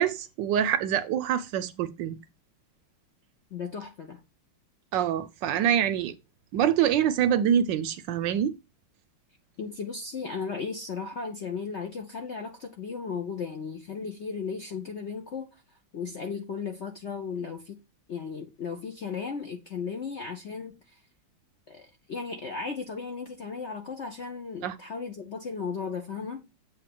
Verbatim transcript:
بس وزقوها في سبورتنج. ده تحفة ده. اه فانا يعني برضو ايه، انا سايبه الدنيا تمشي، فاهماني؟ انتي بصي، انا رأيي الصراحة انتي اعملي اللي عليكي وخلي علاقتك بيهم موجودة، يعني خلي في ريليشن كده بينكو، واسألي كل فترة، ولو في يعني لو في كلام اتكلمي، عشان يعني عادي طبيعي ان انتي تعملي علاقات عشان صح. تحاولي تظبطي الموضوع ده، فاهمة؟